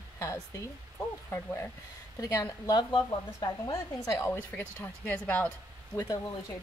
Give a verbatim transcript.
has the gold hardware. But again, love, love, love this bag. And one of the things I always forget to talk to you guys about with the Lily Jade